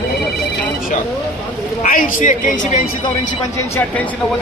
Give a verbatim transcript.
ऐंशी एक्क्याऐंशी ब्याऐंशी चौऱ्याऐंशी पंच्याऐंशी अठ्ठ्याऐंशी नव्वद